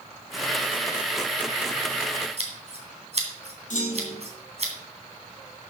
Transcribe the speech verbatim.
(no speech)